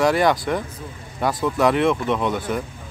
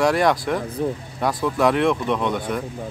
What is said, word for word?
Yaxshi. Rasxodlari yo'q, xudo xolasa.